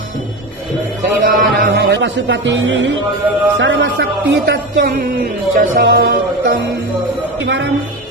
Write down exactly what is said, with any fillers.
पशुपति सर्वशक्ति तत्त्वं च सत्तं